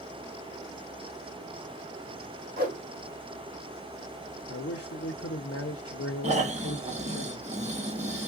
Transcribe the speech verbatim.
I wish that we could have managed to bring this